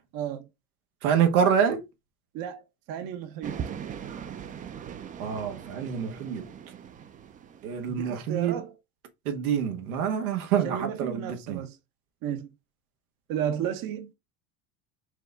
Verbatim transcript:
اه. في انهي قاره يعني؟ لا، في انهي محيط؟ اه في انهي محيط؟ اديك المحيط. اختيارات اديني ما عشان يبقى حتى في لو منافسة اديتني. بس. ماشي. الأطلسي